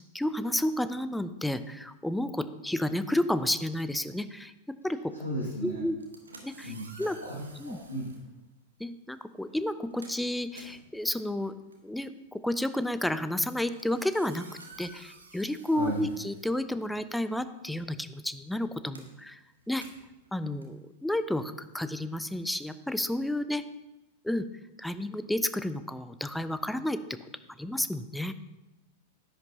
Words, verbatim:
今日話そうかななんて思うこ日がね、来るかもしれないですよね。やっぱりここうんうん。ね、今うん。ね、なんかこう今心地え、その、ね、心地よくないから話さないってわけではなくって、よりこうね、聞いておいてもらいたいわっていうような気持ちになることも、ね、あの、ないとはか限りませんし、やっぱりそういうね、うん、タイミングっていつ来るのかはお互いわからないってこともありますもんね。